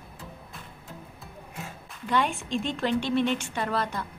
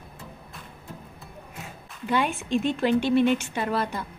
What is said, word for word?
guys ఇది twenty minutes తర్వాత